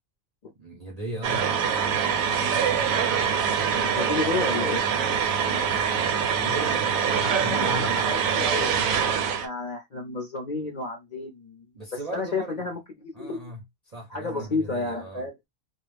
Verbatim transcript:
مم، هدية اه يعني. اديني دور ولا ايه؟ يعني احنا منظمين وعاملين، بس بس انا برضه شايف ان برضه احنا ممكن نجيب اه ايه، اه صح، حاجه لازم نجيب بسيطه هدية يعني، اه. فاهم؟